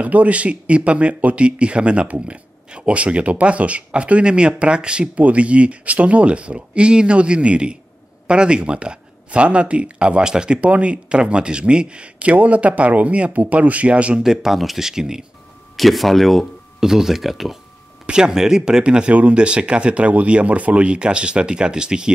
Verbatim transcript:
αναγνώριση είπαμε ότι είχαμε να πούμε. Όσο για το πάθος, αυτό είναι μια πράξη που οδηγεί στον όλεθρο ή είναι οδυνήρη. Παραδείγματα: θάνατοι, αβάσταχτοι πόνοι, τραυματισμοί και όλα τα παρόμοια που παρουσιάζονται πάνω στη σκηνή. Κεφάλαιο δωδέκατο. Ποια μέρη πρέπει να θεωρούνται σε κάθε τραγωδία μορφολογικά συστατικά της στοιχεία?